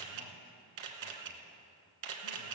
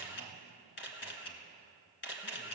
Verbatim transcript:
(no speech)